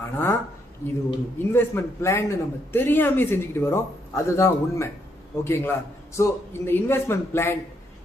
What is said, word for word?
ஆனா இது ஒரு இன்வெஸ்ட்மெண்ட் பிளான் நம்ம தெரியாம செஞ்சுக்கிட்டு வரோம், அதுதான் உண்மை. ஓகேங்களா? ஸோ இந்த இன்வெஸ்ட்மெண்ட் பிளான்